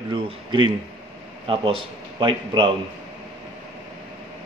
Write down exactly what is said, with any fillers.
blue, green, tapos white, brown.